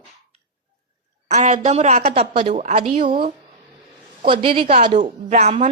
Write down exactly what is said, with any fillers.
అనర్థము రాక తప్పదు. అదియు కొద్దిది కాదు. బ్రాహ్మణు